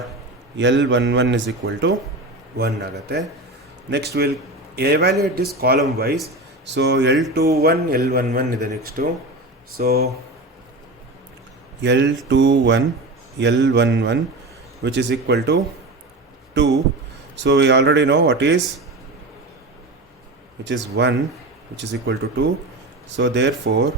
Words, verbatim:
L one one is equal to one ಆಗುತ್ತೆ. Next will evaluate this column wise. So L two one L one one ಇದೆ next. So L two one L one one which is equal to two. So we already know what is, which is one, which is equal to two. So therefore